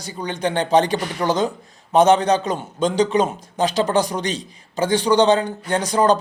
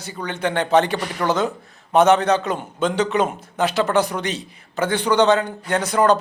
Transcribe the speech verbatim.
ുള്ളിൽ തന്നെ പാലിക്കപ്പെട്ടിട്ടുള്ളത്. മാതാപിതാക്കളും ബന്ധുക്കളും നഷ്ടപ്പെട്ട ശ്രുതി പ്രതിശ്രുത വരൻ ജനസിനോടൊപ്പം